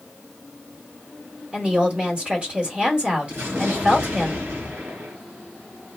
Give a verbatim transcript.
And the old man stretched his hands out and felt him.